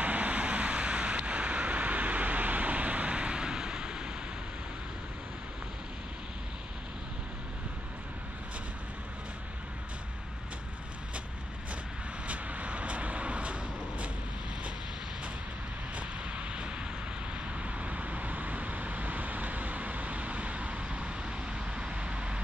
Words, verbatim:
(no speech)